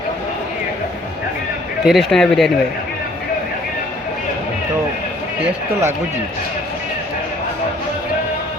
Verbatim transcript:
ତିରିଶ ଟଙ୍କା ବିରିୟାନୀ ଭାଇ ତ ଟେଷ୍ଟ ତ ଲାଗୁଛି।